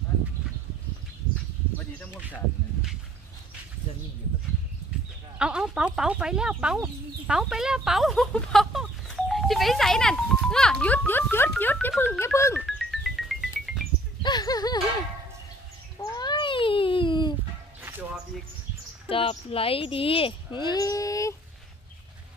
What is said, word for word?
วันนี้ต้องมุ่งสารจะมีอยู่แบบเอาเอาเป๋าเป๋าไปแล้วเป๋าเป๋าไปแล้วเป๋าเป๋าจะไปใส่นั่นว่าหยุดหยุดหยุดหยุดอย่าพึ่งอย่าพึ่งโอ้ยจอบอีกจอบไหลดี